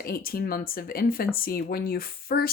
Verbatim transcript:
eighteen months of infancy, when you first